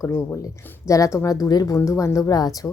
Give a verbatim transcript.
করবো বলে। যারা তোমরা দূরের বন্ধু বান্ধবরা আছো